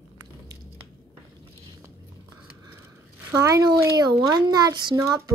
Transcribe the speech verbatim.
Finally, a one that's not broken.